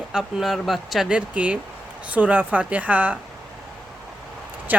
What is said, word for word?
আপনার বাচ্চাদেরকে সূরা ফাতিহা